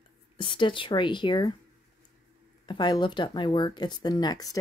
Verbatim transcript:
stitch right here. If I lift up my work, it's the next stitch.